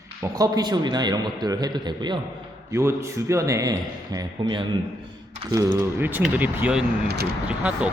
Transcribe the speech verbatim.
뭐 커피숍이나 이런 것들을 해도 되고요. 요 주변에 예, 보면 그 일 층들이 비어있는 곳들이 하나도